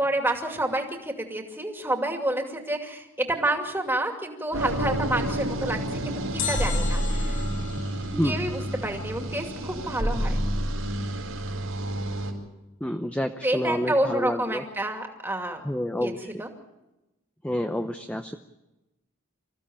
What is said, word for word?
পরে বাসার সবাইকে খেতে দিয়েছি। সবাই বলেছে যে, "এটা মাংস না কিন্তু হালকা, হালকা মাংসের মতো লাগছে কিন্তু কিটা জানি না।" হুম। কেউই বুঝতে পারেনি এবং টেস্ট খুব ভালো হয়। হুম, যাক তো শুনে এটা একটা অনেক ভালো অন্যরকম লাগলো। একটা আ হ্যাঁ, ইয়ে ছিল। অবশ্যই। হ্যাঁ, অবশ্যই। আসলে